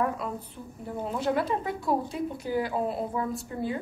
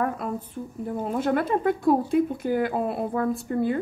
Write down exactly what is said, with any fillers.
en dessous de mon nom. Je vais mettre un peu de côté pour qu'on on voit un petit peu mieux.